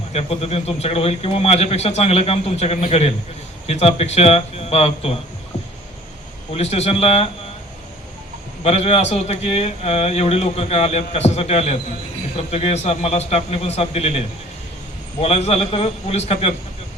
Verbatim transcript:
त्या पद्धतीने तुमच्याकडे होईल किंवा माझ्यापेक्षा चांगलं काम तुमच्याकडनं घडेल हीच अपेक्षा बाळगतो. पोलीस स्टेशनला बऱ्याच वेळा असं होतं की एवढी लोक काय आल्यात, कशासाठी आल्यात, प्रत्येक वेळेस मला स्टाफने पण साथ दिलेली आहे. बोलायचं झालं तर पोलीस खात्यात